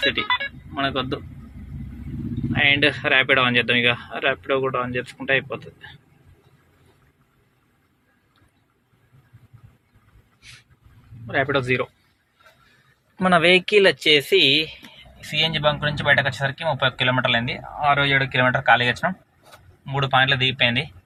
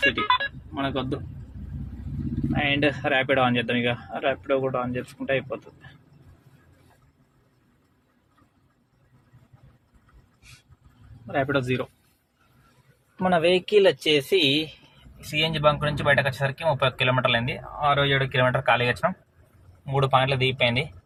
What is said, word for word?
City మనకొద్దు. And Rapido on చేద్దాం. ఇక ర్యాపిడో కూడా ఆన్ చేసుకుంటే అయిపోతుంది. ర్యాపిడో జీరో. మన వెహికల్ వచ్చేసి సిఎన్జి బంక్ నుంచి బయటకు వచ్చేసరికి ముప్పై కిలోమీటర్లు అయింది. ఆరు ఏడు కిలోమీటర్ ఖాళీగా వచ్చినాం. మూడు పాయింట్లు దిగిపోయింది.